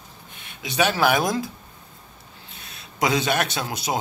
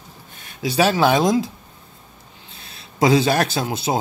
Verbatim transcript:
Is that an island? But his accent was so